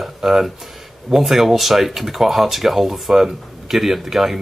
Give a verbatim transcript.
Um, one thing I will say, it can be quite hard to get hold of um, Gideon, the guy who